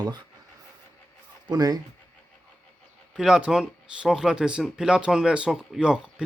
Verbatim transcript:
Bu ne? Platon, Sokrates'in Platon ve Sok yok.